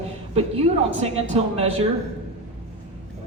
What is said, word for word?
But you don't sing until measure